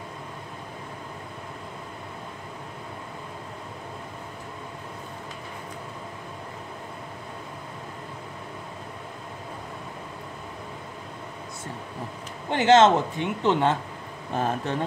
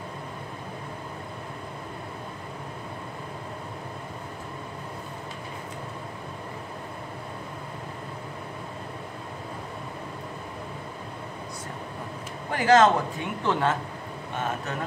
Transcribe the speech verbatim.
是啊，问你刚才我停顿啊啊的呢。